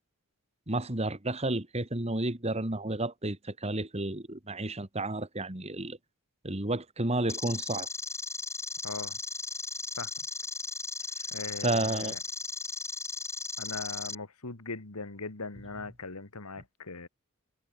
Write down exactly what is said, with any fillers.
مصدر دخل بحيث انه يقدر انه يغطي تكاليف المعيشة. انت عارف يعني ال... الوقت كل ما يكون صعب. اه فاهم. ف آه، انا مبسوط جدا جدا ان انا اتكلمت معاك